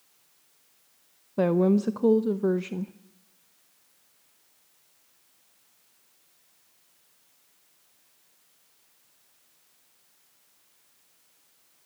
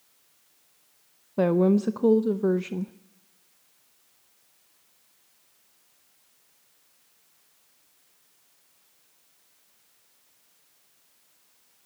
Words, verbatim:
by a whimsical diversion.